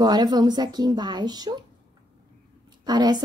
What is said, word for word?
Agora, vamos aqui embaixo para essa